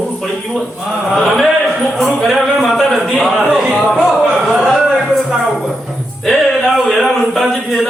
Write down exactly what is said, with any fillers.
પડી ગયું તમે પૂરું કર્યા વગર માતા નથી એ લાવ હેરાન ઉતાજી